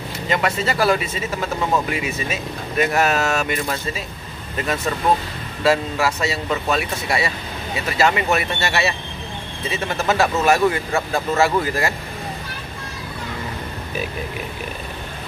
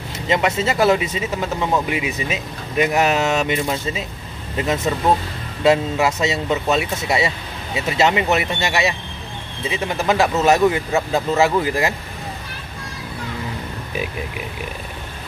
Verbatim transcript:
Yang pastinya kalau di sini teman-teman mau beli di sini dengan uh, minuman sini dengan serbuk dan rasa yang berkualitas ya kak ya, yang terjamin kualitasnya kak ya. Jadi teman-teman tidak perlu ragu gitu, tidak perlu ragu gitu kan. Hmm, oke oke oke.